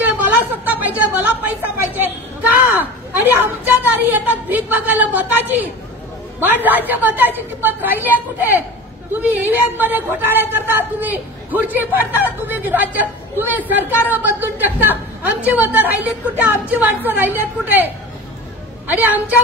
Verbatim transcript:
मला सत्ता पाहिजे, मला पैसा पाहिजे का? आणि आमच्या दारी येतात भीक बघायला मताची. पण राज्य मताची किंमत राहिली आहे कुठे? तुम्ही ईव्हीएम मध्ये घोटाळे करता, तुम्ही खुर्ची पडता, तुम्ही राज्य तुम्ही सरकार बदलून टाकता. आमची मतं राहिलीत कुठे? आमची माणसं राहिलीत कुठे? आणि आमच्या